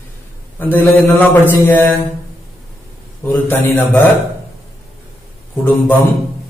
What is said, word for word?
அந்த இதுல என்னெல்லாம் படிச்சீங்க? ஒரு தனிநபர், குடும்பம்,